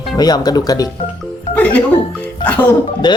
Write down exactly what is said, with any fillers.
ไม่ยอมกระดุกกระดิกไปเร็วเอาเดิน